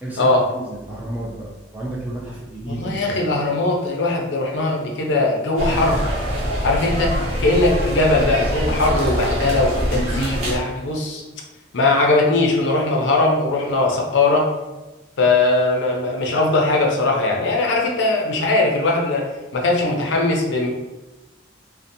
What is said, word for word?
اه الاهرامات بقى، وعندك المتحف الجديد. والله يا اخي الاهرامات الواحد رحناها قبل كده، جو حر، عارف انت كانك في جبل بقى، جو حر وبهدله وتنزيل يعني. بص ما عجبتنيش. كنا رحنا الهرم ورحنا سقاره، فمش افضل حاجه بصراحه يعني. يعني عارف انت مش عارف الواحد ما كانش متحمس ب